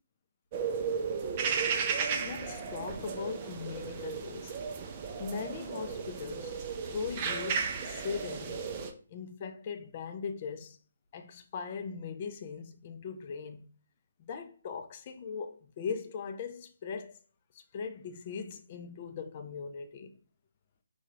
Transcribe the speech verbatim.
Let's talk about medical waste. Many hospitals throw used syringes, infected bandages, expired medicines into drain. That toxic wa- wastewater spreads spread disease into the community.